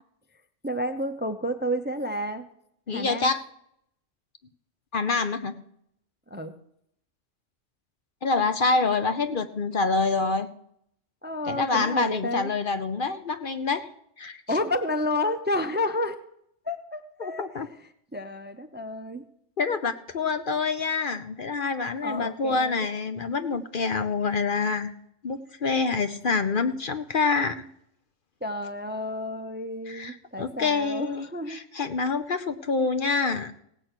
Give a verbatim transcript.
Đáp án cuối cùng của tôi sẽ là nghĩ cho chắc Hà Nam á hả? Ừ. Thế là bà sai rồi, bà hết lượt trả lời rồi. Ờ, cái đáp án bà định trả lời là đúng đấy, Bắc Ninh đấy. Ủa Bắc Ninh luôn á, trời ơi. Trời đất ơi. Thế là bà thua tôi nha. Thế là hai ván này bà thua này, bà bắt một kèo gọi là buffet hải sản năm trăm k. Trời ơi. Tại ok sao? Hẹn bà hôm khác phục thù nha.